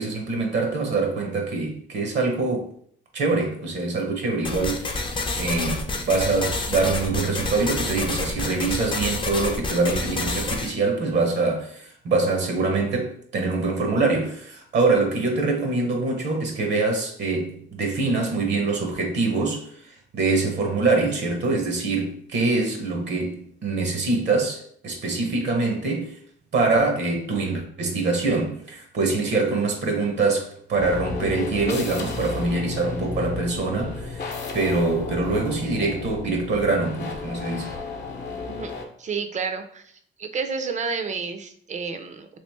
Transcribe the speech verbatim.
empiezas a implementar, te vas a dar cuenta que, que es algo chévere, o sea, es algo chévere. Igual eh, vas a dar un buen resultado y lo que te digo, o sea, si revisas bien todo lo que te da la inteligencia artificial, pues vas a, vas a seguramente tener un buen formulario. Ahora, lo que yo te recomiendo mucho es que veas, eh, definas muy bien los objetivos de ese formulario, ¿cierto? Es decir, qué es lo que necesitas específicamente para eh, tu investigación. Puedes iniciar con unas preguntas para romper el hielo, digamos, para familiarizar un poco a la persona, pero, pero luego sí directo, directo al grano, como se dice. Sí, claro. Creo que esa es una de mis em,